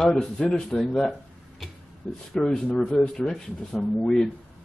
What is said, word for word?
Notice it's interesting that it screws in the reverse direction for some weird